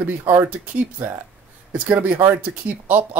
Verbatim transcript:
to be hard to keep that. It's going to be hard to keep up